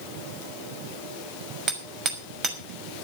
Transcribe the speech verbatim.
(no speech)